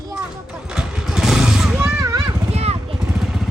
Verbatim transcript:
Yeah.